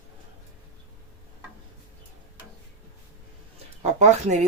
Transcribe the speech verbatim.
А пахне він